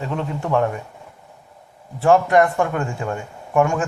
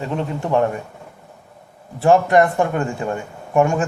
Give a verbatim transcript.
এগুলো কিন্তু বাড়াবে। জব ট্রান্সফার করে দিতে পারে, কর্মক্ষেত্রে